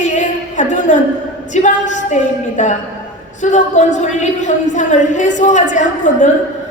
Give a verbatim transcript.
화두는 지방시대입니다. 수도권 존립 현상을 해소하지 않고는